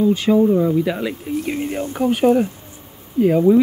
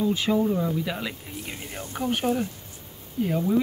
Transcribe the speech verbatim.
Cold shoulder, are we, darling? Are you giving me the old cold shoulder? Yeah, we